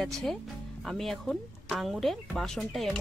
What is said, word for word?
আছে। আমি এখন আঙুরের বাসনটা